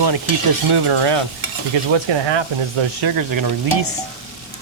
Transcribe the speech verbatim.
want to keep this moving around because what's going to happen is those sugars are going to release